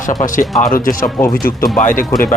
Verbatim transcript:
পাশাপাশি আরও যেসব অভিযুক্ত বাইরে ঘুরে